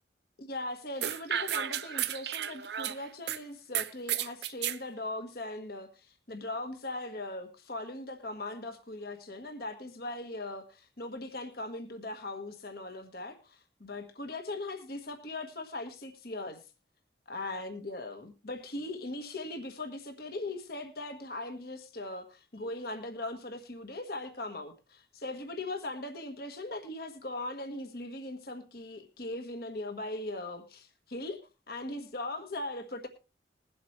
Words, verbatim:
Yeah, so everybody is under the impression that Kuriachal is uh, tra- has trained the dogs, and uh, the dogs are uh, following the command of Kuriachal, and that is why uh, nobody can come into the house and all of that. But Kuriachal has disappeared for five six years, and uh, but he initially, before disappearing, he said that I'm just uh, going underground for a few days, I'll come out. So everybody was under the impression that he has gone and he's living in some ca- cave in a nearby uh, hill, and his dogs are protecting